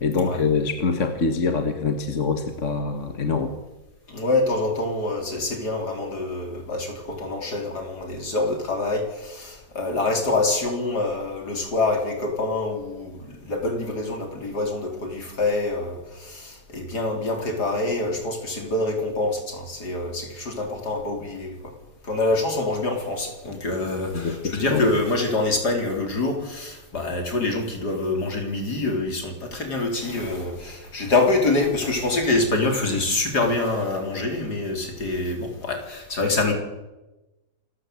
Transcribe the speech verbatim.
Et donc, euh, je peux me faire plaisir avec vingt-six euros, c'est pas énorme. Ouais, de temps en temps, euh, c'est c'est bien vraiment de. Bah, surtout quand on enchaîne vraiment des heures de travail. Euh, la restauration euh, le soir avec les copains ou la bonne livraison, la bonne livraison de produits frais euh, et bien, bien préparés, euh, je pense que c'est une bonne récompense. Hein. C'est euh, c'est quelque chose d'important à ne pas oublier, quoi. Puis on a la chance, on mange bien en France. Donc euh, je peux dire que moi j'étais en Espagne euh, l'autre jour. Bah, tu vois, les gens qui doivent manger le midi, euh, ils sont pas très bien lotis. Euh. J'étais un peu étonné parce que je pensais que les Espagnols faisaient super bien à manger, mais c'était bon. Ouais, c'est vrai que c'est un